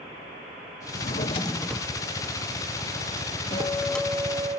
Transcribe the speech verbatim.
(no speech)